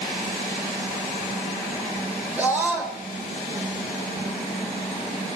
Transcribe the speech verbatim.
(no speech)